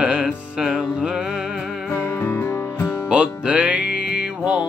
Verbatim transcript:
bestseller, but they won't